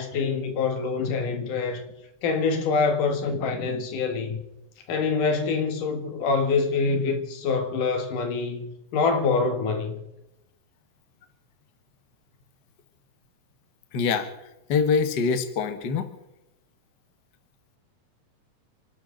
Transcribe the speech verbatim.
investing because loans and interest can destroy a person financially. And investing should always be with surplus money, not borrowed money. Yeah, that's a very serious point, you know.